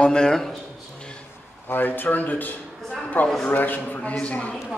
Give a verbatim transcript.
on there. I turned it the proper direction for easy